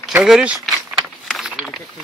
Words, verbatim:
Что говоришь?